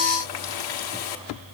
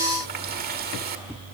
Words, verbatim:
(no speech)